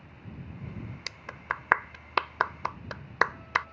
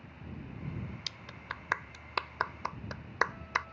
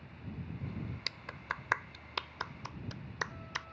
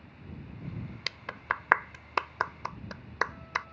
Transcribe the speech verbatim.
(no speech)